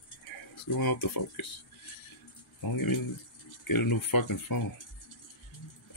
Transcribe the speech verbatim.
What's going on with the focus? Don't even get a new fucking phone.